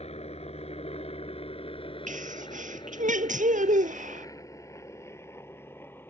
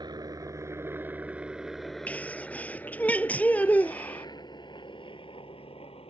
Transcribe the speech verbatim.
Mentira.